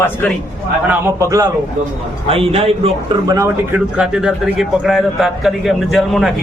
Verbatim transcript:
Pass કરી અને આમાં પગલાં લો. અહીંના એક ડોક્ટર બનાવટી ખેડૂત ખાતેદાર તરીકે પકડાયા હતા, તાત્કાલિક એમને જેલમાં નાખી.